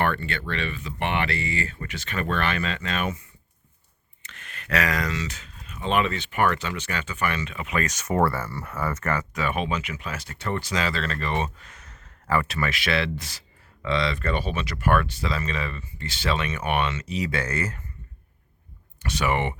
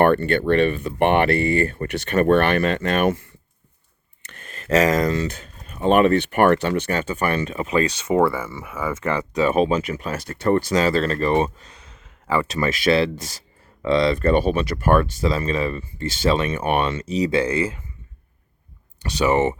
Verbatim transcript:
apart and get rid of the body, which is kind of where I'm at now. And a lot of these parts, I'm just going to have to find a place for them. I've got a whole bunch in plastic totes now. They're going to go out to my sheds. Uh, I've got a whole bunch of parts that I'm going to be selling on eBay. So